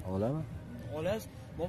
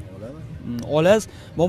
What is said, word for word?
olaman. Olasiz.